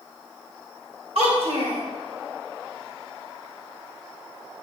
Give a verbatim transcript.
Enter.